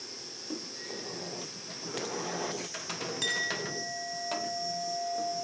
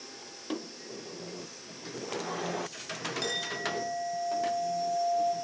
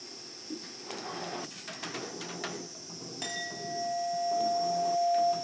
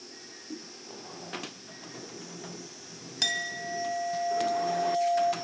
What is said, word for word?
(no speech)